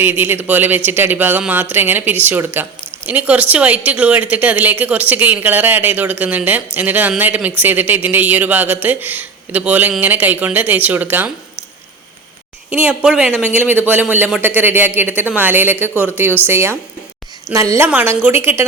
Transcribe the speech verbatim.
രീതിയിൽ ഇതുപോലെ വെച്ചിട്ട് അടിഭാഗം മാത്രം ഇങ്ങനെ പിരിച്ചു കൊടുക്കാം. ഇനി കുറച്ച് വൈറ്റ് ഗ്ലൂ എടുത്തിട്ട് അതിലേക്ക് കുറച്ച് ഗ്രീൻ കളർ ആഡ് ചെയ്ത് കൊടുക്കുന്നുണ്ട്. എന്നിട്ട് നന്നായിട്ട് മിക്സ് ചെയ്തിട്ട് ഇതിൻ്റെ ഈ ഒരു ഭാഗത്ത് ഇതുപോലെ ഇങ്ങനെ കൈകൊണ്ട് തേച്ച് കൊടുക്കാം. ഇനി എപ്പോൾ വേണമെങ്കിലും ഇതുപോലെ മുല്ലമുട്ടൊക്കെ റെഡിയാക്കി എടുത്തിട്ട് മാലയിലൊക്കെ കോർത്ത് യൂസ് ചെയ്യാം. നല്ല മണം കൂടി കിട്ടണം